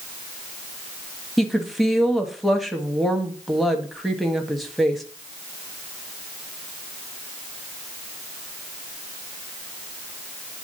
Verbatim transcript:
He could feel a flush of warm blood creeping up his face.